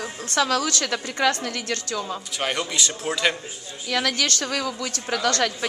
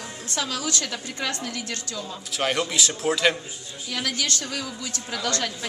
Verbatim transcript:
Самое лучшее — это прекрасный лидер Тёма. So I hope you support him. Я надеюсь, что вы его будете продолжать поддерживать.